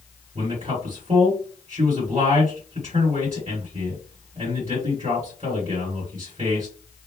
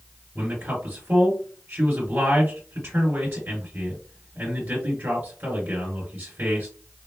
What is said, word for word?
When the cup was full, she was obliged to turn away to empty it, and the deadly drops fell again on Loki's face,